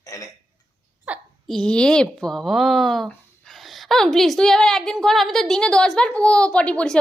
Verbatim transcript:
এ বাবা প্লিজ তুই আবার একদিন কর, আমি তো দিনে দশ বার পটি পরিষ্কার